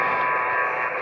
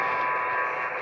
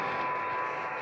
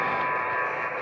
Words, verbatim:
(no speech)